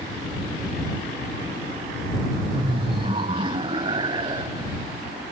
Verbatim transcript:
(no speech)